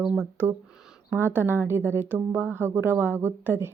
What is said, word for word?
ಮತ್ತು ಮಾತನಾಡಿದರೆ ತುಂಬ ಹಗುರವಾಗುತ್ತದೆ.